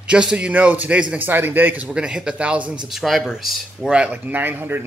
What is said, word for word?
Just so you know, today's an exciting day because we're going to hit the one thousand subscribers. We're at like nine hundred